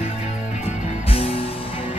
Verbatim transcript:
(no speech)